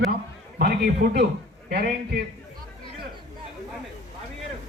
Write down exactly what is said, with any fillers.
మనకి food arrange